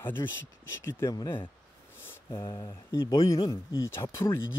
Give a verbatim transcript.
아주 쉽, 쉽기 때문에 이 머위는 이 자프를 이기